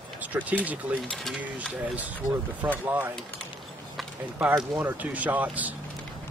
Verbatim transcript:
strategically used as sort of the front line and fired one or two shots